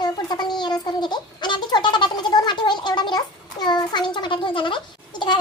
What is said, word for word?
पुढचा पण मी रस करून घेते आणि अगदी छोट्या डब्यात म्हणजे दोन वाटी होईल एवढा मी रस स्वामींच्या मठात घेऊन जाणार आहे. इथे